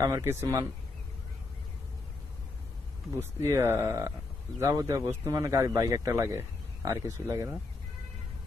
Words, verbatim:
আমার কিছুমান যাবতীয় বস্তু মানে গাড়ি বাইক একটা লাগে, আর কিছু লাগে না।